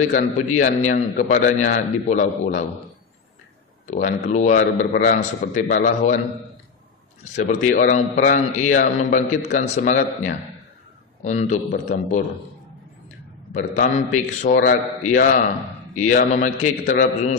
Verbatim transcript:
berikan pujian yang kepadanya di pulau-pulau. Tuhan keluar berperang seperti pahlawan, seperti orang perang ia membangkitkan semangatnya untuk bertempur. Bertampik sorak ia, ia memaki terhadap